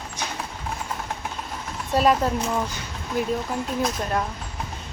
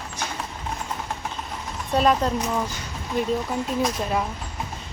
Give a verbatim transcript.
चला तर मग व्हिडिओ कंटिन्यू करा.